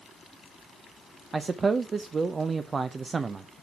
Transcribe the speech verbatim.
I suppose this will only apply to the summer month.